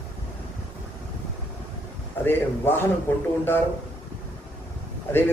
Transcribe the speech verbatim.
అదే వాహనం కొంటూ ఉంటారు. అదే